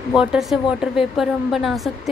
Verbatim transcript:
Water से water vapour हम बना सकते हैं।